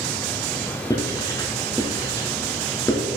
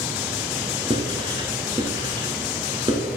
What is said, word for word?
(no speech)